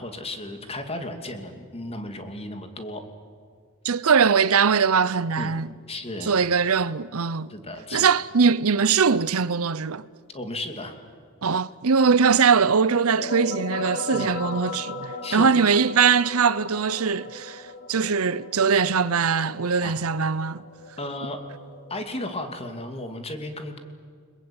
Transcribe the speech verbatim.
或者是开发软件的那么容易那么多。就个人为单位的话很难做一个任务。嗯，是的。那像你你们是五天工作制吧？我们是的。哦，因为我知道现在有的欧洲在推行那个四天工作制，然后你们一般差不多是就是九点上班，五六点下班吗？呃 ，I T 的话，可能我们这边更